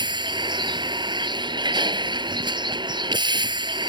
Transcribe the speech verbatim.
(no speech)